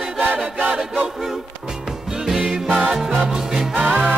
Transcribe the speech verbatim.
that I gotta go through to leave my troubles behind.